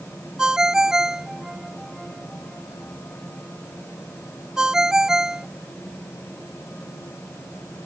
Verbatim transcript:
(no speech)